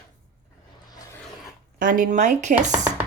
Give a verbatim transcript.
And in my case,